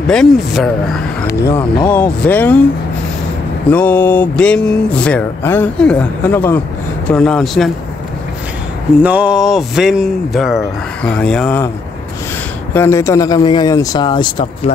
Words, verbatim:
November. Ayun, November. November. Ano, ano bang pronounce yan? November. Ayan. Nandito na kami ngayon sa stoplight.